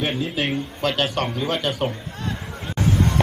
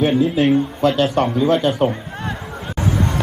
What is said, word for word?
เพื่อนนิดนึงว่าจะส่องหรือว่าจะส่ง